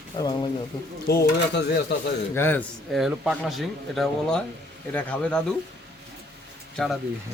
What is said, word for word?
পাকনা সিং, এটা ওলা, এটা খাবে দাদু চাটা দিয়ে।